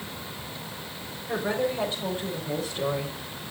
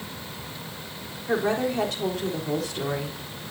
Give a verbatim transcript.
Her brother had told her the whole story,